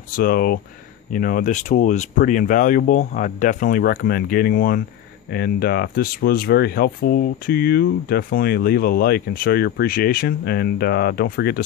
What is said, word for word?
So, you know, this tool is pretty invaluable. I definitely recommend getting one. And uh, if this was very helpful to you, definitely leave a like and show your appreciation. And uh, don't forget to